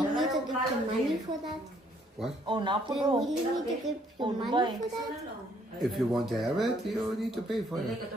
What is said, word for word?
Do we need to give you money for that? What? Oh, now do we really need to give you money for that? If you want to have it, you need to pay for it.